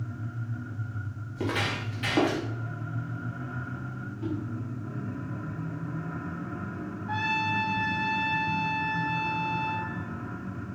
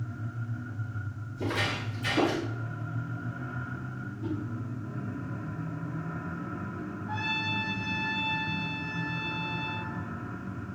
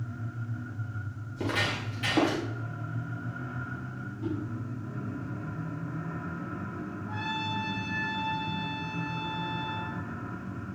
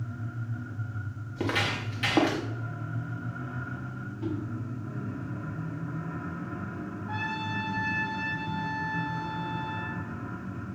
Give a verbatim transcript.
(no speech)